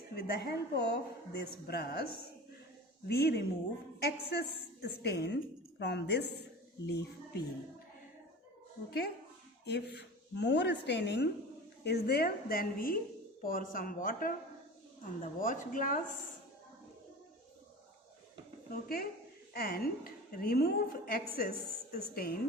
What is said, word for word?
With the help of this brush, we remove excess stain from this leaf peel. Okay, if more staining is there, then we pour some water on the watch glass. Okay, and remove excess stain